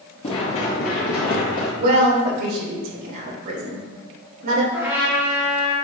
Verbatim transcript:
Well, Buffy should be taken out of prison. Mother...